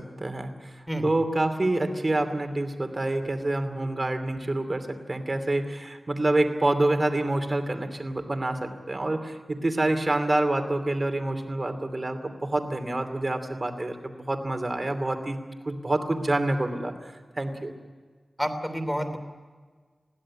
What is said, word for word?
सकते हैं। हुँ। तो काफ़ी अच्छी आपने टिप्स बताई कैसे हम होम गार्डनिंग शुरू कर सकते हैं, कैसे मतलब एक पौधों के साथ इमोशनल कनेक्शन ब बना सकते हैं और इतनी सारी शानदार बातों के लिए और इमोशनल बातों के लिए आपका बहुत धन्यवाद। मुझे आपसे बातें करके बहुत मज़ा आया, बहुत ही कुछ बहुत कुछ जानने को मिला। Thank you. आपका भी बहुत